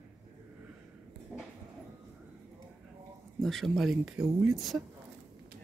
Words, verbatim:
Наша маленькая улица.